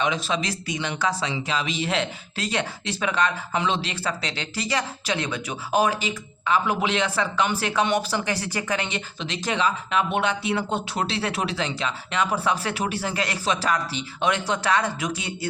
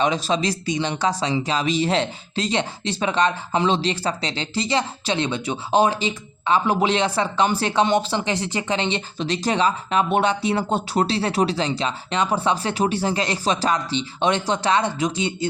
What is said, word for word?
और एक सौ बीस तीन अंक का संख्या भी है। ठीक है, इस प्रकार हम लोग देख सकते थे। ठीक है, चलिए बच्चों, और एक आप लोग बोलिएगा सर कम से कम ऑप्शन कैसे चेक करेंगे, तो देखिएगा यहाँ बोल रहा तीन अंक को छोटी से छोटी संख्या, यहाँ पर सबसे छोटी संख्या एक सौ चार थी और एक सौ चार जो कि